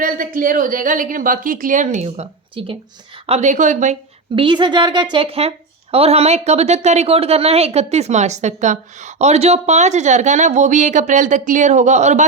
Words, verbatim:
तक क्लियर हो जाएगा, लेकिन बाकी क्लियर नहीं होगा। ठीक है, अब देखो एक भाई बीस हजार का चेक है और हमें कब तक का रिकॉर्ड करना है, इकतीस मार्च तक का, और जो पाँच हजार का ना वो भी एक अप्रैल तक क्लियर होगा और